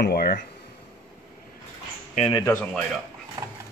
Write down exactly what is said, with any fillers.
wire and it doesn't light up.